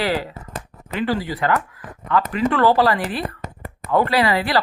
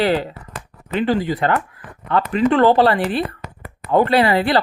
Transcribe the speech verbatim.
print ఉంది చూసారా, ఆ ప్రింట్ లోపల అనేది అవుట్లైన్ అనేది